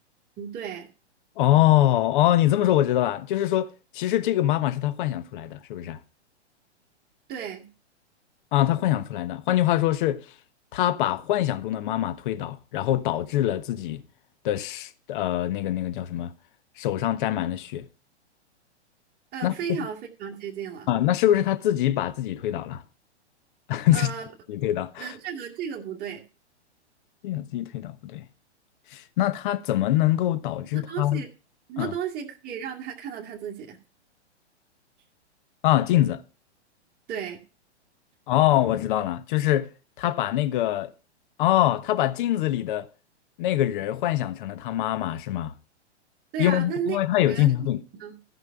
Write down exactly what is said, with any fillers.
不对，哦哦，你这么说我知道了，就是说，其实这个妈妈是他幻想出来的，是不是啊？对，啊，他幻想出来的。换句话说是，他把幻想中的妈妈推倒，然后导致了自己的是呃那个那个叫什么，手上沾满了血。呃，非那常非常接近了。啊，那是不是他自己把自己推倒了？呃自己推倒，呃，这个这个不对，对呀，自己推倒不对。那他怎么能够导致他？东西什么嗯东西可以让他看到他自己？啊，镜子。对，哦，我知道了，就是他把那个，哦，他把镜子里的那个人幻想成了他妈妈，是吗？因为对啊，那那个因为他有精神人，病。嗯。